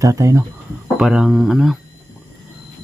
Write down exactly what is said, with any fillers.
tatay, no? Parang ano,